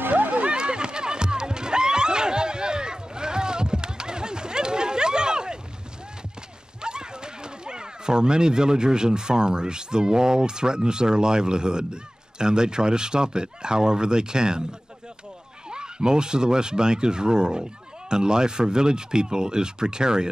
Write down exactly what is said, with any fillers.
For many villagers and farmers, the wall threatens their livelihood, and they try to stop it however they can. Most of the West Bank is rural, and life for village people is precarious.